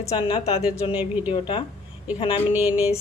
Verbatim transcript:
চান না তাদের জন্য এই ভিডিওটা। এখানে আমি নিয়ে নিয়েছি